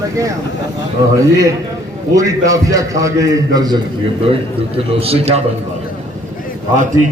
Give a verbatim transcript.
ये पूरी टाफिया खा गए एक दर्जन की, दो किलो से क्या बनवा हाथी